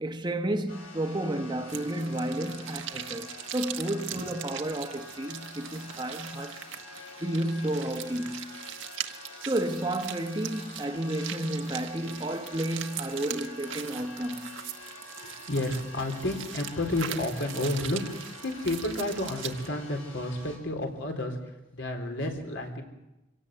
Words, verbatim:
Extremist propaganda fueled violence and hatred. So force through the power of speech, which is high, must be used so of peace. So responsibility, education, and empathy all play a role in shaping outcomes. Yes, I think empathy is often overlooked. If people try to understand the perspective of others, they are less likely